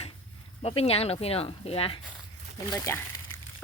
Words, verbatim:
บ่เป็นยังดอกพี่น้องพี่ว่าเห็นบ่จ้ะ